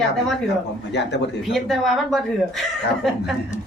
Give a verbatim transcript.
แต่ว่าถือผมพยานแต่บ่ถือเพียงแต่ว่ามันบ่ถือครับผม